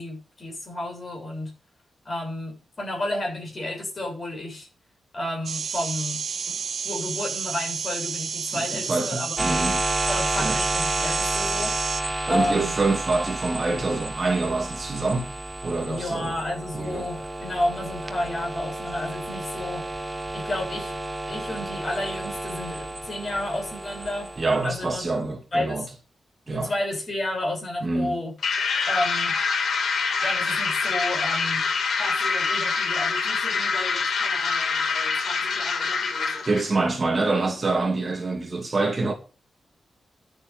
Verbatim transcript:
Die, die ist zu Hause und ähm, von der Rolle her bin ich die Älteste, obwohl ich ähm, vom Geburtenreihenfolge bin ich die Zweitälteste, aber äh, die Älteste. Und ihr fünf wart ihr vom Alter so einigermaßen zusammen? Oder gab's ja, da also so, ja. Genau, immer so ein paar Jahre auseinander. Also jetzt nicht so, ich glaube, ich, ich und die Allerjüngste sind zehn Jahre auseinander. Ja, aber das also passt ja, zwei, genau. bis, ja. zwei bis vier Jahre auseinander hm. pro. Ähm, ja, das ist nicht so, ähm, fast so Unterschiede. Also die sind bei, keine Ahnung, zwanzig Jahre oder so. Gibt es manchmal, ne? Dann hast du, haben die Eltern irgendwie so zwei Kinder.